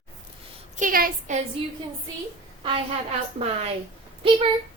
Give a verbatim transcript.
Okay guys, as you can see, I have out my paper